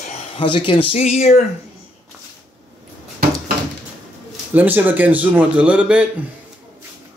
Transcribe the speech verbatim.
as you can see here, let me see if I can zoom out a little bit.